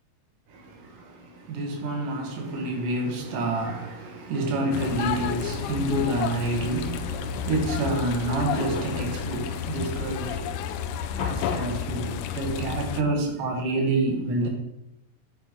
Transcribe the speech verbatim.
This one masterfully weaves the historical details into the narrative. It's uh, not just a textbook description, it's a textbook. The characters are really well